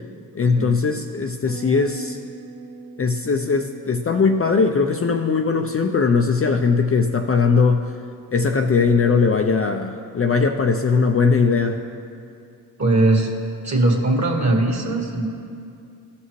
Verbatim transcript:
Entonces, este sí es, es, es, es- está muy padre y creo que es una muy buena opción, pero no sé si a la gente que está pagando esa cantidad de dinero le vaya, le vaya a parecer una buena idea. Pues si los compras me avisas.